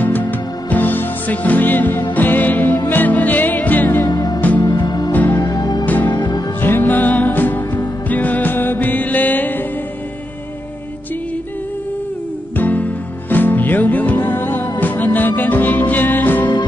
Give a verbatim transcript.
စိတ်ကူးရင်အိမ်မက်နေခြင်းရင်မပြပြီးလေကြည်နူးယုံမအနာဂတ်မြင်ခြင်း